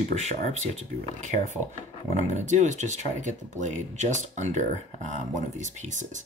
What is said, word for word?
super sharp, so you have to be really careful. What I'm going to do is just try to get the blade just under um, one of these pieces.